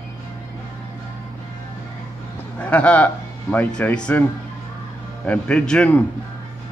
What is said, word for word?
Mike Tyson and Pigeon.